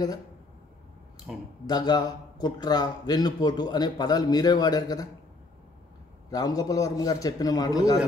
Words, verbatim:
కదా, దగ, కుట్ర, వెన్నుపోటు అనే పదాలు మీరే వాడారు కదా. రామ్ గోపాల్ వర్మ గారు చెప్పిన మాటలు